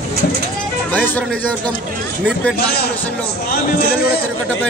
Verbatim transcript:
మహేశ్వరం నియోజకవర్గం మీర్పేట్ కార్పొరేషన్లో పిల్లలు కూడా చెరుకట్టపై